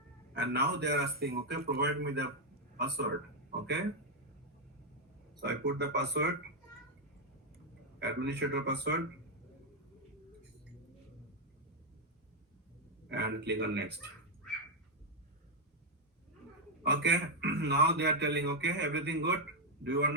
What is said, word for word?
And now they are asking, okay, provide me the password. Okay. So I put the password, administrator password, and click on next. Okay. Now they are telling, okay, everything good. Do you want